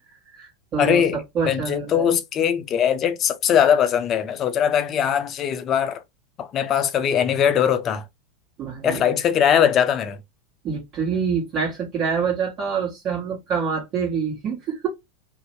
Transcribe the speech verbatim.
अरे, तो सबको अच्छा मुझे तो लगता है। उसके गैजेट सबसे ज्यादा पसंद है। मैं सोच रहा था कि आज इस बार अपने पास कभी एनीवेयर डोर होता, या भाई फ्लाइट्स का किराया बच जाता मेरा। लिटरली फ्लाइट का किराया बच जाता और उससे हम लोग कमाते भी